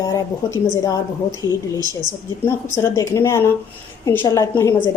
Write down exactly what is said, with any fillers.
है, बहुत ही मज़ेदार, बहुत ही डिलीशियस और जितना खूबसूरत देखने में आना इंशाल्लाह इतना ही मज़ेदार